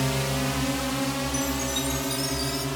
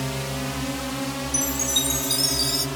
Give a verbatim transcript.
(no speech)